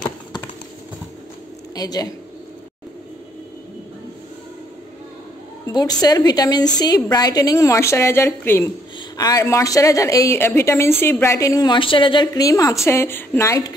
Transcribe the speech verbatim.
এই যে বুটসের vitamin C brightening moisturiser cream. আর moisturiser এই vitamin C brightening moisturiser cream আছে নাইট